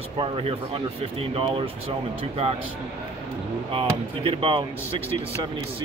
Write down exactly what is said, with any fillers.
This part right here for under fifteen dollars. We sell them in two packs. Um, you get about sixty to seventy